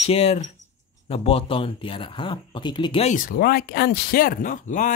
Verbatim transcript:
share na button tiara ha. Paki-click guys, like and share no. Like